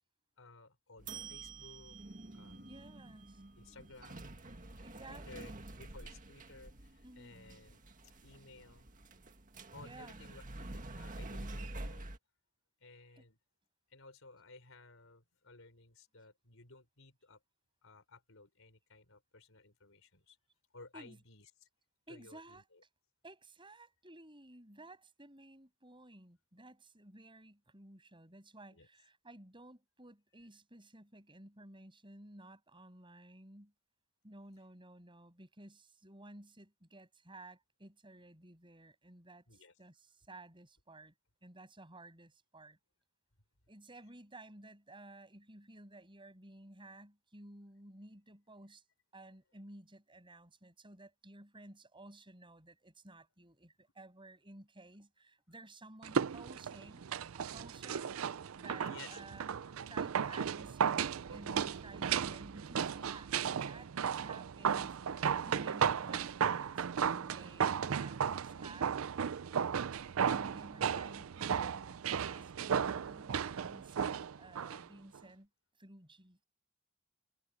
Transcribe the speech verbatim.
uh, called Facebook, um, Yes. Instagram, Twitter, Exactly. before it's Twitter, Mm-hmm. and email, all Yeah. everything wa- uh, I use it. It, and and also I have uh, learnings that you don't need to up, uh, upload any kind of personal informations or ex- I Ds to your email. exact. Exactly. That's the main point. That's very crucial. That's why Yes. I don't put a specific information not online. No, no, no, no. Because once it gets hacked, it's already there. And that's the Yes. saddest part. And that's the hardest part. It's every time that uh, if you feel that you're being hacked, you need to post an immediate announcement so that your friends also know that it's not you. If ever in case there's someone closing closer that Yes. uh, try to access you and try to send you a link, if that happens, you will know that it's your way was hacked. You will know it's a link being sent uh, being sent through G